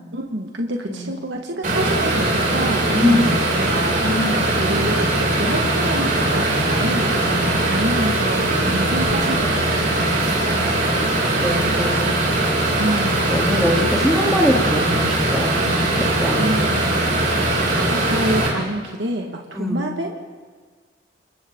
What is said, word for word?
음 근데 그 음. 친구가 찍은 사진을 보니까 음. 아 그 여행하면서 다니면서 인생 사진을 네네. 아 너무 멋있고 생각만 해도 너무 멋있어요. 진짜. 음. 바다에 가는 길에 막 음. 도마뱀?